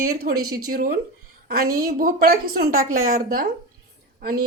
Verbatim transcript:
थोडीशी चिरून आणि भोपळा खिसून टाकलाय अर्धा आणि